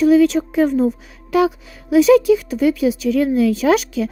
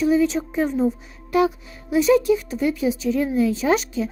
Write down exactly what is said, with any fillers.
Чоловічок кивнув. Так, лише ті, хто вип'є з чарівної чашки,